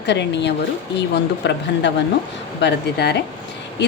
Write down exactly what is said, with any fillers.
ಕುಲಕರ್ಣಿಯವರು ಈ ಒಂದು ಪ್ರಬಂಧವನ್ನು ಬರೆದಿದ್ದಾರೆ.